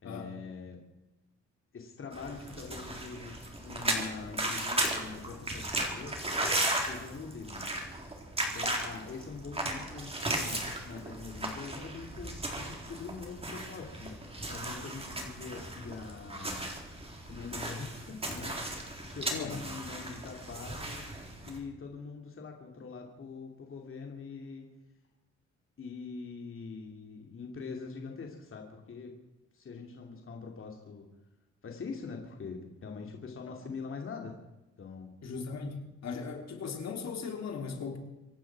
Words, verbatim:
Ah, Esse trabalho que talvez seja uma professora, seja um deles. Então, esse é um pouco e todo mundo, sei lá, controlado por, por governo e, e empresas gigantescas, sabe? Porque se a gente não buscar um propósito, vai ser isso, né? Porque realmente o pessoal não assimila mais nada. Então, justamente. A- a- Tipo assim, não só o ser humano, mas qual-